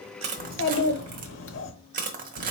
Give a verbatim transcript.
Hadi.